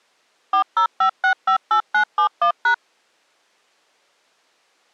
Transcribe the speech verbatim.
(no speech)